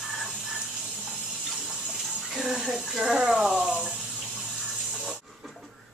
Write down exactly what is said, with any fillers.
Good girl.